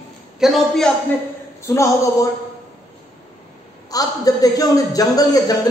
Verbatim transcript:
canopy आपने सुना होगा वर्ड, आप जब देखे होंगे जंगल या जंगल